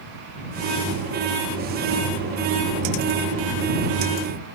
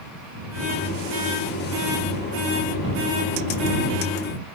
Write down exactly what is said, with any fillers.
(no speech)